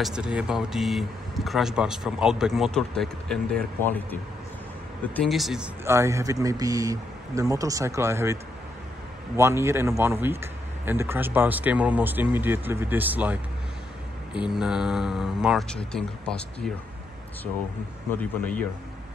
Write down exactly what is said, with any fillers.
Yesterday about the crash bars from Outback Motortech and their quality. The thing is, is I have it maybe the motorcycle I have it one year and one week, and the crash bars came almost immediately with this, like in uh, March I think, past year, so not even a year.